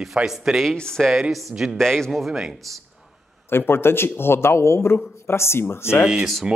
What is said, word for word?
e faz três séries de dez movimentos. Então é importante rodar o ombro para cima, certo? Isso.